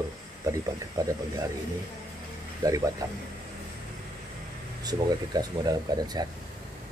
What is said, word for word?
tadi pagi pada pagi hari ini dari Batam. Semoga kita semua dalam keadaan sehat.